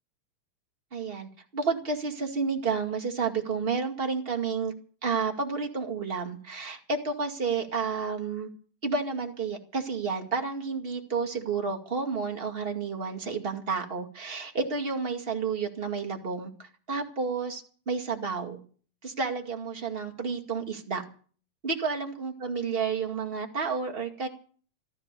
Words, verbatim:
Ayan, bukod kasi sa sinigang masasabi kong meron pa rin kaming, ah, paboritong ulam. Ito kasi, um, iba naman kaya kasi 'yan, parang hindi 'to siguro common o karaniwan sa ibang tao. Ito yung may saluyot na may labong, tapos may sabaw, ta's lalagyan mo siya ng pritong isda. Hindi ko alam kung familiar yung mga tao or kay